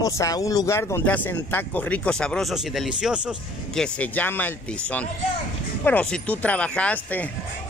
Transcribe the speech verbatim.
Vamos a un lugar donde hacen tacos ricos, sabrosos y deliciosos que se llama El Tizón. Pero si tú trabajaste